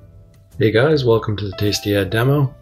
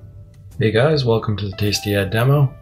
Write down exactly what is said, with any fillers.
Hey guys, welcome to the Tasty Ad demo.